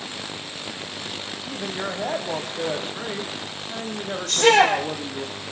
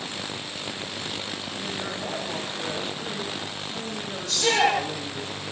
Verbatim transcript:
Shit!